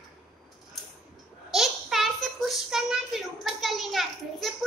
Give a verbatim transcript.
एक पैर से पुश करना है, फिर ऊपर कर लेना है, फिर से